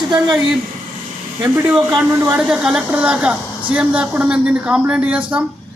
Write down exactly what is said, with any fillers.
ఖచ్చితంగా ఈ ఎంపీడీఓ కాడ నుండి వాడితే కలెక్టర్ దాకా సీఎం దాకా కూడా మేము దీన్ని కంప్లైంట్ చేస్తాం.